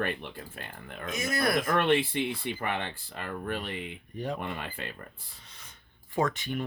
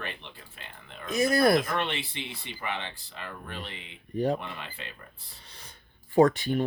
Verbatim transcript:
great looking fan. The early, it is. The early C E C products are really yep. one of my favorites. fourteen